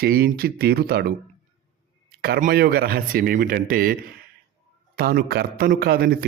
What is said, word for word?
చేయించి తీరుతాడు. కర్మయోగ రహస్యం ఏమిటంటే తాను కర్తను కాదని